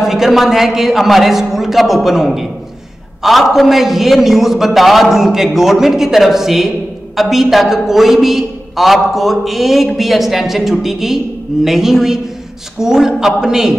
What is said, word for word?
फिक्रमंद हैं कि हमारे स्कूल कब ओपन होंगे। आपको मैं ये न्यूज बता दूं कि गवर्नमेंट की तरफ से अभी तक कोई भी आपको एक भी एक्सटेंशन छुट्टी की नहीं हुई। स्कूल अपने